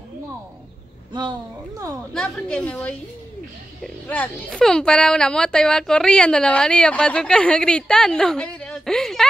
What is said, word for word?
No. No, no, no, porque me voy rápido. Fum, para una moto y va corriendo la María para su casa gritando.